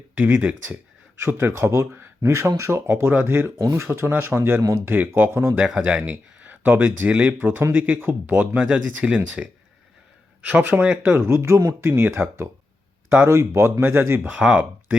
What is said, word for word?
TV দেখছে। সূত্রের খবর, নৃশংস অপরাধের অনুশোচনা সঞ্জয়ের মধ্যে কখনো দেখা যায়নি, তবে জেলে প্রথম দিকে খুব বদমেজাজি ছিলেন সে। সবসময় একটা রুদ্রমূর্তি নিয়ে থাকত। তার ওই বদমেজাজি ভাব